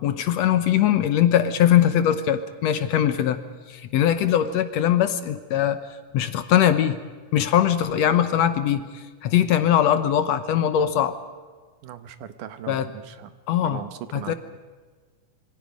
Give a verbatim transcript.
وتشوف انهم فيهم اللي انت شايف انت هتقدر تك- ماشي هكمل في ده. لان انا اكيد لو قلت لك كلام بس انت مش هتقتنع بيه. مش حوار مش هتقتنع، يا عم اقتنعت بيه، هتيجي تعمله على ارض الواقع هتلاقي الموضوع صعب. لو مش مرتاح ف لو مش ه- هبقى اه مبسوط وانا هتلاقي. عامل.